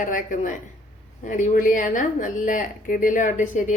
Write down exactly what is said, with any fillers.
തയ്യാറാക്കുന്നത്. അടിപൊളിയാണ്, നല്ല കിടിലമായിട്ട് ശരി